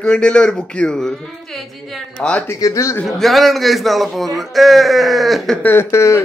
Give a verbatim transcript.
വേണ്ടിയല്ലേ അവർ ബുക്ക് ചെയ്തത്. ആ ടിക്കറ്റിൽ ഞാനാണ് ഗൈസ് നാളെ പോകുന്നത്.